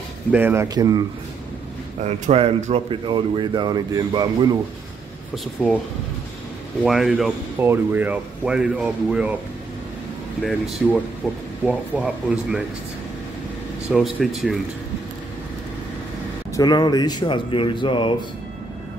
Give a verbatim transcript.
then I can uh, try and drop it all the way down again. But I'm going to first of all wind it up all the way up, wind it all the way up, and then you see what what what, what happens next. So stay tuned. So now the issue has been resolved.